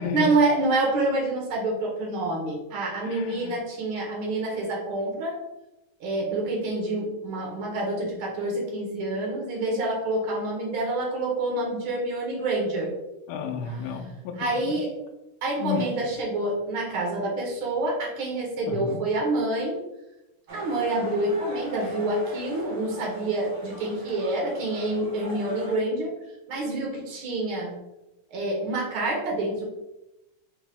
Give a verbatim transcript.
Não, não é não é o problema de não saber o próprio nome. A a menina tinha a menina fez a compra, eh, pelo que eu entendi, uma uma garota de quatorze, quinze anos, em vez de ela colocar o nome dela, ela colocou o nome de Hermione Granger. Ah, não. Aí, a encomenda chegou na casa da pessoa, a quem recebeu Aham. foi a mãe, a mãe abriu a encomenda, viu aquilo, não sabia de quem que era, quem é Her Hermione Granger, mas viu que tinha, eh, uma carta dentro